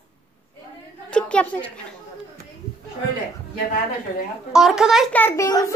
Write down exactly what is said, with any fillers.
Tik yapsın. Şöyle, yanağı da şöyle yap. Arkadaşlar benim